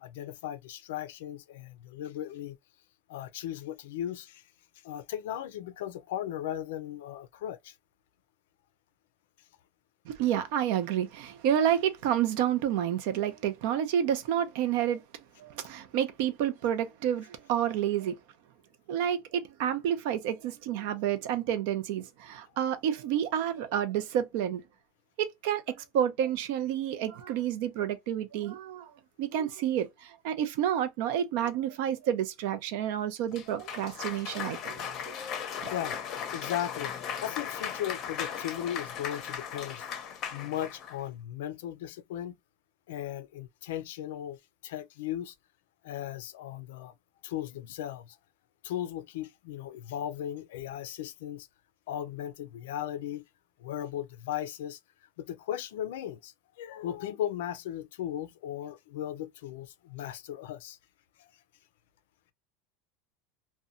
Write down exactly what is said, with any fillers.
identify distractions, and deliberately uh, choose what to use, uh, technology becomes a partner rather than uh, a crutch. Yeah, I agree. You know, like it comes down to mindset. Like technology does not inherit make people productive or lazy. Like it amplifies existing habits and tendencies. Uh, if we are uh, disciplined, it can exponentially increase the productivity. We can see it, and if not, no, it magnifies the distraction and also the procrastination, I think. Yeah, exactly. I think future productivity is going to depend much on mental discipline and intentional tech use as on the tools themselves. Tools will keep, you know, evolving, A I assistants, augmented reality, wearable devices, but the question remains, will people master the tools or will the tools master us?